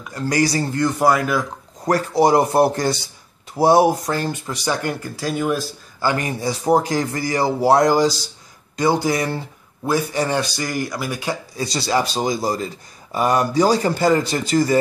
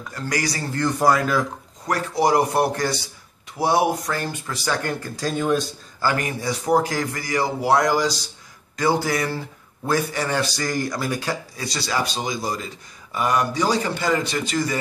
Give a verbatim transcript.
amazing viewfinder, quick autofocus, twelve frames per second, continuous. I mean, there's four K video, wireless, built-in with N F C. I mean, the it's just absolutely loaded. Um, the only competitor to this